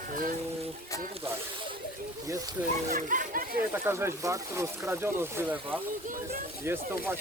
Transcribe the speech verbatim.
No to tak. Jest taka rzeźba, którą skradziono z Wylewa. Jest to właśnie